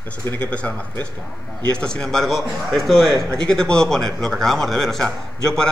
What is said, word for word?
Eso tiene que pesar más que esto. Y esto, sin embargo, esto es... ¿Aquí qué te puedo poner? Lo que acabamos de ver. O sea, yo para